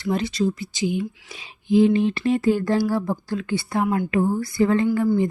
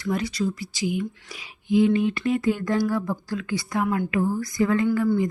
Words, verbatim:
మరి చూపించి ఈ నీటిని తీర్థంగా భక్తులకు ఇస్తామంటూ శివలింగం మీద